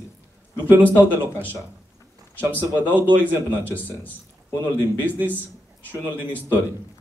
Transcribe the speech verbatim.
Lucrurile nu stau deloc așa. Și am să vă dau două exemple în acest sens. Unul din business și unul din istorie.